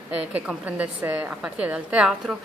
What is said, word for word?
eh, che comprendesse a partire dal teatro